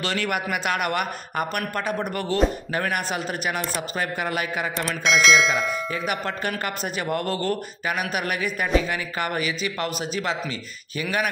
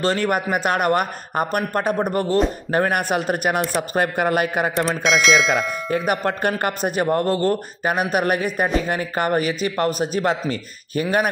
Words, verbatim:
दोन्ही बातम्याचा आढावा आपण पटापट बघू। नवीन असाल तर चॅनल सबस्क्राइब करा, लाईक करा, कमेंट करा, शेअर करा। एकदा पटकन कापसाचे भाव बघू, त्यानंतर लगेच त्या ठिकाणी का याची पावसाची बातमी। हिंगणघाट